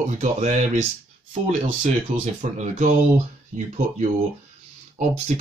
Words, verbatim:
What we've got there is four little circles in front of the goal. You put your obstacle